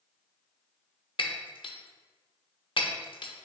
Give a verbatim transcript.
(no speech)